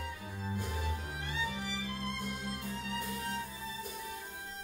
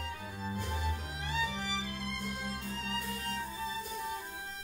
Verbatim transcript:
(no speech)